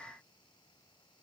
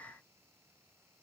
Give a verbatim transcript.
(no speech)